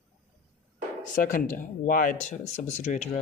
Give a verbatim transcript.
Second, white substrate